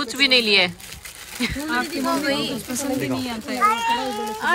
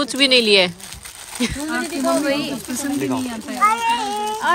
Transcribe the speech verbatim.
कुछ भी नहीं लिया है। आपकी मम्मी को कुछ पसंद ही नहीं आता है।